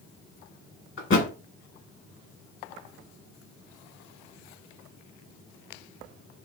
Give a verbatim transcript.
(no speech)